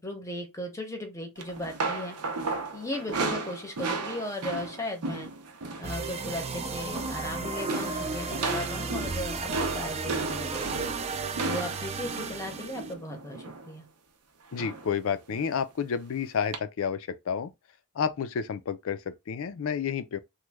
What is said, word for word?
रू ब्रेक, छोटे छोटे ब्रेक की जो बातें हैं ये बिल्कुल मैं कोशिश करूँगी और शायद मैं बिल्कुल अच्छे से आराम ले पाऊँ और तो आप किसी की सलाह के लिए आपका बहुत बहुत शुक्रिया। जी, कोई बात नहीं। आपको जब भी सहायता की आवश्यकता हो, आप मुझसे संपर्क कर सकती हैं। मैं यहीं पे